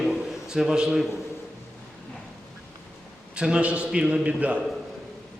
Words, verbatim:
Це важливо. Це наша спільна біда.